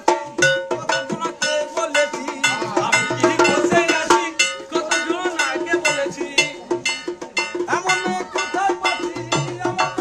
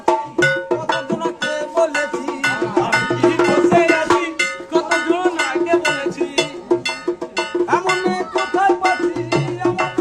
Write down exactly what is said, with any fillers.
(no speech)